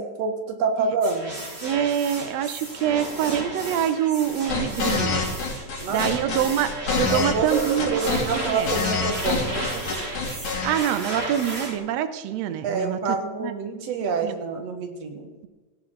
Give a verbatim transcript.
Pouco tu tá pagando? É, acho que é quarenta reais o, o vidrinho. Daí eu dou uma, eu dou uma tampinha. Ah, não, a melatonia é bem baratinha, né? É, eu pago vinte reais no, no vidrinho.